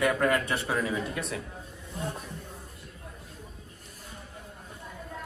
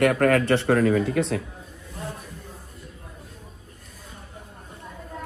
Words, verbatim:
আপনারা অ্যাডজাস্ট করে নেবেন, ঠিক আছে।